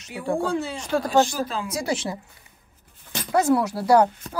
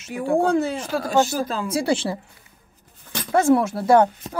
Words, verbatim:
Пионы, что, что, что там? Цветочное? Возможно, да.